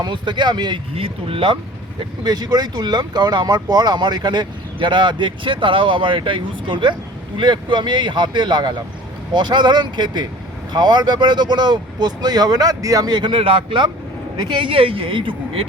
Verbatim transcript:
চামচ থেকে আমি এই ঘি তুললাম, একটু বেশি করেই তুললাম, কারণ আমার পর আমার এখানে যারা দেখছে তারাও আবার এটা ইউজ করবে। তুলে একটু আমি এই হাতে লাগালাম। অসাধারণ খেতে, খাওয়ার ব্যাপারে তো কোনো প্রশ্নই হবে না। দিয়ে আমি এখানে রাখলাম, রেখে এই যে এই যে এইটুকু